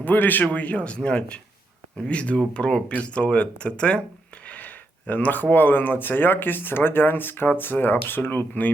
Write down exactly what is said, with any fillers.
Вирішив я зняти відео про пістолет ТТ. Нахвалена ця якість радянська, це абсолютний